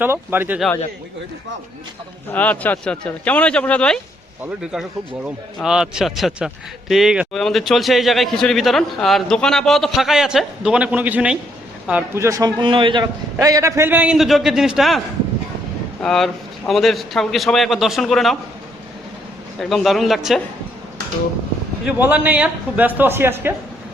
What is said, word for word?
চলো বাড়িতে যাওয়া যাক। আচ্ছা আচ্ছা আচ্ছা কেমন হয়েছে প্রসাদ ভাই? খুব গরম। আচ্ছা আচ্ছা আচ্ছা ঠিক আছে। আমাদের চলছে এই জায়গায় খিচুড়ি বিতরণ, আর দোকান আপাতত ফাঁকাই আছে, দোকানে কোনো কিছু নেই। আর পুজো সম্পূর্ণ এই জায়গা, এই এটা ফেলবে না কিন্তু যজ্ঞের জিনিসটা। হ্যাঁ, আর আমাদের ঠাকুরকে সবাই একবার দর্শন করে নাও, একদম দারুণ লাগছে। তো কিছু বলার নেই আর, খুব ব্যস্ত আছি আজকে।